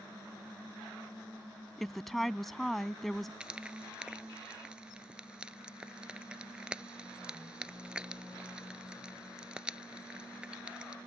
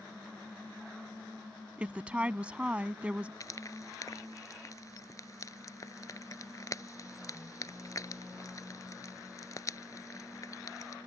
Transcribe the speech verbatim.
If the tide was high, there was